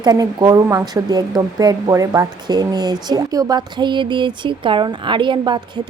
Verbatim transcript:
এখানে গরু মাংস দিয়ে একদম পেট ভরে ভাত খেয়ে নিয়েছি। কেউ ভাত খাইয়ে দিয়েছি কারণ আরিয়ান ভাত খেতে